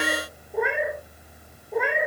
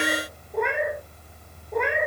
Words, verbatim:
(no speech)